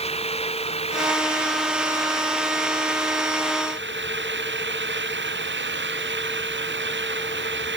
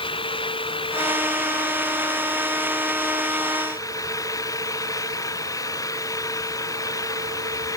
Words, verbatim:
(no speech)